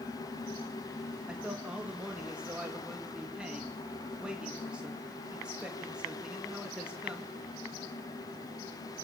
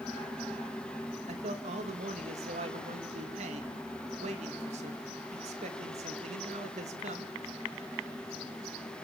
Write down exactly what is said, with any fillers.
I felt all the morning as though I were going through pain, waiting for something, expecting something, and no one has come.